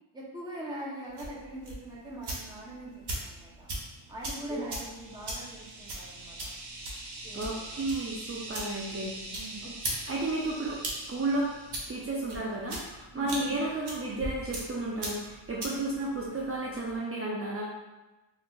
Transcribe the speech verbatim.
ఎక్కువగా ఎవరు అటెండ్ చేసినట్టే మా నాన్న చేస్తారనమాట. ఆయన కూడా నాకు బాగా తెలుసుకుంటారు అనమాట. Okay, super. అయితే అయితే మీకు ఇప్పుడు స్కూల్లో టీచర్స్ ఉంటారు కదా, వాళ్ళు ఏ రకంగా విద్యను చెప్తూ ఉంటారు? ఎప్పుడు చూసినా పుస్తకాలే చదవండి అంటారా?